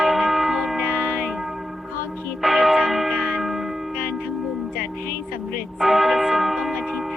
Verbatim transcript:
นักโทษได้ข้อคิดประจำการการทำบุญจัดให้สำเร็จสมประสงค์ต้องอธิษฐาน